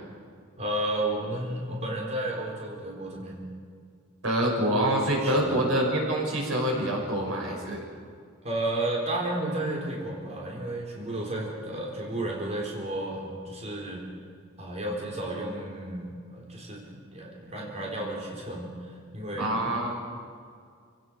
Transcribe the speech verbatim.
呃，我们我本人在欧洲德国这边。德国哦，所以德国的电动汽车会比较多吗？还是？呃，大家都在推广吧，因为全部都在呃，全部人都在说，就是啊、要减少用呃，就是也燃燃料的汽车嘛，因为啊？